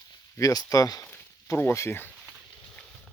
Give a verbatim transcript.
Vesta Profi.